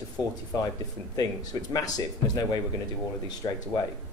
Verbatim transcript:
to forty-five different things. So it's massive. There's no way we're going to do all of these straight away.